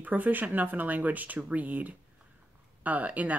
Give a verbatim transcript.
proficient enough in a language to read uh, in that